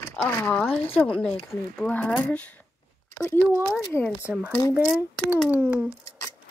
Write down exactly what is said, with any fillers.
Aw, don't make me blush. But you are handsome, Honey Bear. Hmm.